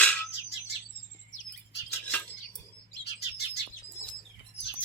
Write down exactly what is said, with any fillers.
(no speech)